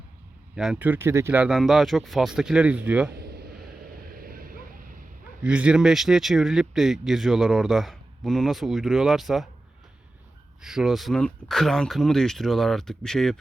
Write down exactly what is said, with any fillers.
Yani Türkiye'dekilerden daha çok Fas'takiler izliyor. yüz yirmi beşliğe çevrilip de geziyorlar orada. Bunu nasıl uyduruyorlarsa şurasının krankını mı değiştiriyorlar artık, bir şey yapıyor.